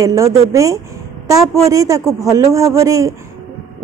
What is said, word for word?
तेल देबे तापरे ताको भलो भाबरे